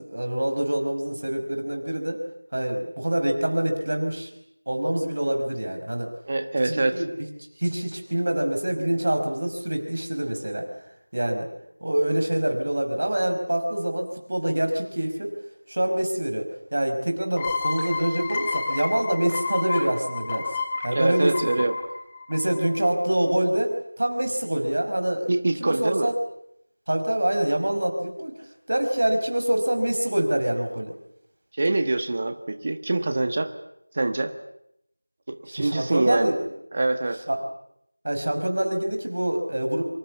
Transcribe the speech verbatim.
Ronaldo'cu olmamızın sebeplerinden biri de hani bu kadar reklamdan etkilenmiş olmamız bile olabilir yani. Hani E, Evet, hiç, evet. hiç hiç hiç bilmeden mesela bilinçaltımızda sürekli işledi mesela. Yani o öyle şeyler bile olabilir. Ama yani baktığı zaman futbolda gerçek keyfi şu an Messi veriyor. Yani tekrardan konumuza dönecek olursak Yamal da Messi tadı veriyor aslında biraz. Yani böyle Evet, evet Messi veriyor. mesela dünkü attığı o gol de tam Messi golü ya. Hani İlk, ilk kime gol değil mi? sorsan tabii tabii aynen Yamal'ın attığı gol. Der ki yani kime sorsan Messi gol der yani o golü. Şey ne diyorsun abi peki? Kim kazanacak sence? Ki- Kimcisin Şampiyonlar yani? Evet, evet. Ha, yani Şampiyonlar Ligi'ndeki bu e, grup